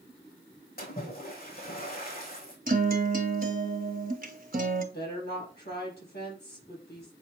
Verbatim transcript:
Better not try to fence with these